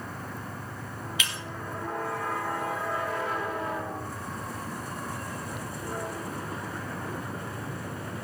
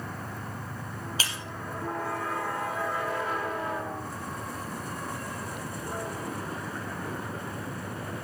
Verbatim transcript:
(no speech)